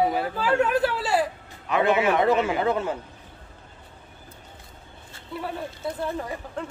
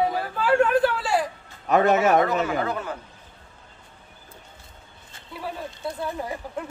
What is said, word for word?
মই নোৱাৰো যাবলে আৰু আৰু অকণমান আৰু অকণমান ইমান অত্যাচাৰ নহয়